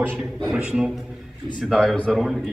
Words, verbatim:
Прочну, сідаю за руль.